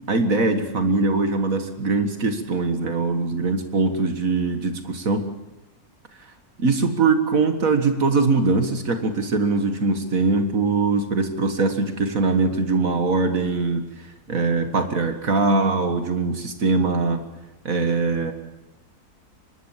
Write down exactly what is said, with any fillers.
A ideia de família hoje é uma das grandes questões, né? Um dos grandes pontos de, de discussão. Isso por conta de todas as mudanças que aconteceram nos últimos tempos, por esse processo de questionamento de uma ordem eh, patriarcal, de um sistema